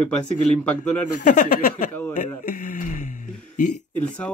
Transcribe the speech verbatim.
Me parece que le impactó la noticia que acabo de dar. Y el sábado